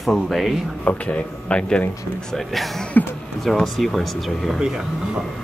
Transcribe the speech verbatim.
Filet? Okay, I'm getting too excited. These are all seahorses right here. Oh yeah.